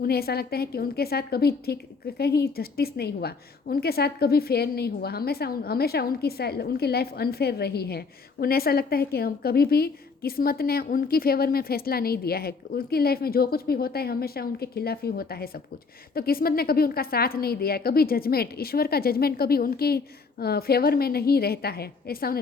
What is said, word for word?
उन्हें ऐसा लगता है कि उनके साथ कभी ठीक कहीं जस्टिस नहीं हुआ, उनके साथ कभी फेयर नहीं हुआ, हमेशा उन, हमेशा उनकी उनकी लाइफ अनफेयर रही है। उन्हें ऐसा लगता है कि कभी भी किस्मत ने उनकी फेवर में फैसला नहीं दिया है, उनकी लाइफ में जो कुछ भी होता है हमेशा उनके खिलाफ ही होता है सब कुछ। तो किस्मत ने कभी उनका साथ नहीं दिया है, कभी जजमेंट, ईश्वर का जजमेंट कभी उनकी फेवर में नहीं रहता है, ऐसा उन्हें